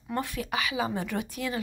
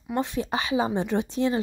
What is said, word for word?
ما في أحلى من روتين